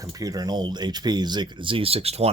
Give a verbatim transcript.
computer, an old H P Z six twenty.